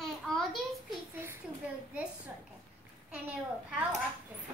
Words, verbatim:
And all these pieces to build this circuit. And it will power up the